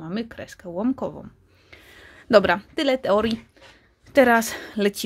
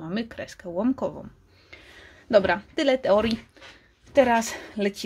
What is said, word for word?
Mamy kreskę łamkową. Dobra, tyle teorii. Teraz lecimy.